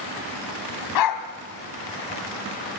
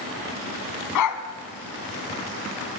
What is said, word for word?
(no speech)